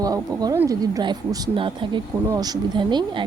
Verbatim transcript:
উপকরণ। যদি dry fruits না থাকে কোনো অসুবিধা নেই।